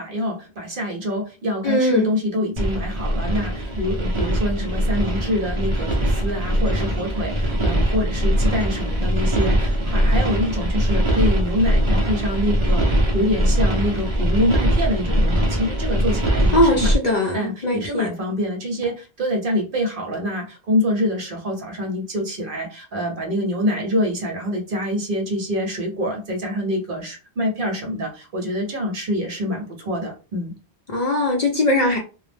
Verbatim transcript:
要把下一周要该吃的东西都已经买好了。那比如比如说什么三明治的那个吐司啊，或者是火腿，呃，或者是鸡蛋什么的那些。还还有一种就是配牛奶，再配上那个有点像那个谷物麦片的一种东西，其实这个做起来也是蛮、哦、嗯也是蛮方便的。这些都在家里备好了，那工作日的时候早上你就起来，呃，把那个牛奶热一下，然后再加一些这些水果，再加上那个麦片什么的，我觉得这样吃也是蛮不错的。嗯。哦，就基本上还